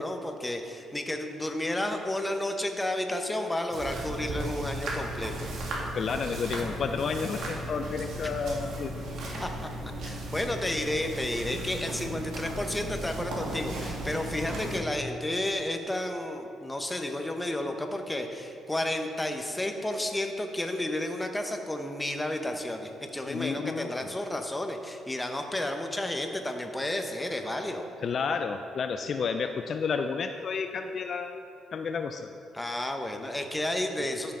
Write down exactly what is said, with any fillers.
¿no? Porque ni que durmieras una noche en cada habitación vas a lograr cubrirlo en un año completo. Claro, que digo, en cuatro años no dormir en cada... Bueno, te diré, te diré que el cincuenta y tres por ciento está de acuerdo contigo, pero fíjate que la gente es tan, no sé, digo yo medio loca porque cuarenta y seis por ciento quieren vivir en una casa con mil habitaciones. Yo me imagino que tendrán sus razones, irán a hospedar mucha gente, también puede ser, es válido. Claro, claro, sí, pues escuchando el argumento ahí cambia la, cambia la cosa. Ah, bueno, es que hay de esos